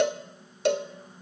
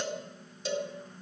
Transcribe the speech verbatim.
(no speech)